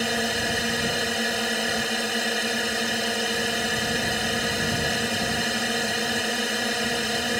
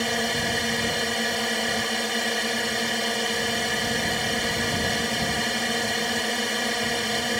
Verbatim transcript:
(no speech)